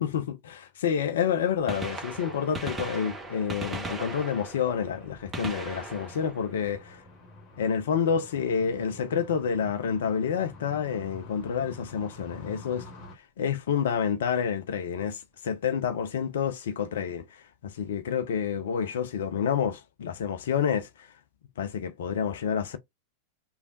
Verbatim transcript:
Sí, es, ver- es verdad, sí, es importante enco- en- eh, encontrar una emoción en la, la gestión de, de las emociones porque en el fondo sí, el secreto de la rentabilidad está en controlar esas emociones. Eso es, es fundamental en el trading, es setenta por ciento psicotrading. Así que creo que vos y yo, si dominamos las emociones, parece que podríamos llegar a ser